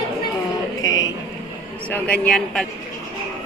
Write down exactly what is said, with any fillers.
Okay. So, ganyan pa.